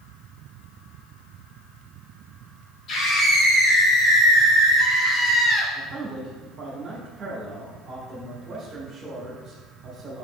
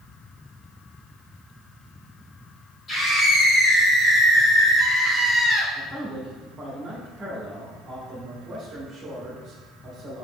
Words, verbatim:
founded by the ninth parallel off the northwestern shores of Ceylon.